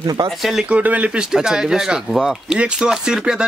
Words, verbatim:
ऐसे लिक्विड में लिपस्टिक आ जाएगा। वाह, एक सौ अस्सी रुपया